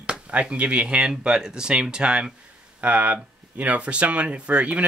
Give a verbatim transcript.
I can give you a hand, but at the same time, uh, you know, for someone, for even